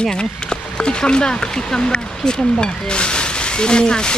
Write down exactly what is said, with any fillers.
อย่าง cucumber cucumber cucumber อันนี้